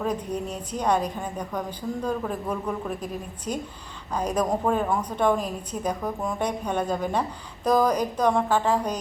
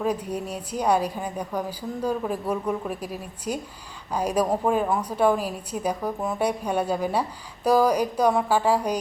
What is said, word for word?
করে ধুয়ে নিয়েছি। আর এখানে দেখো আমি সুন্দর করে গোল গোল করে কেটে নিচ্ছি, একদম ওপরের অংশটাও নিয়ে নিচ্ছি। দেখো কোনোটাই ফেলা যাবে না। তো এর তো আমার কাটা হয়ে